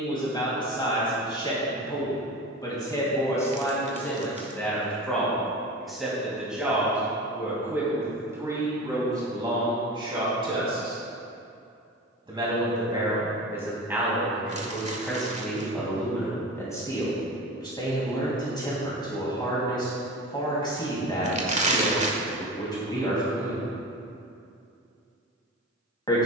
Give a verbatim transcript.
was about the size of a Shetland pony, but its head bore a slight resemblance to that of a frog, except that the jaws were equipped with three rows of long, sharp tusks. The metal of the barrel is of alloy composed principally of aluminum and steel, which they have learned to temper to a hardness far exceeding that of the steel with which we are familiar.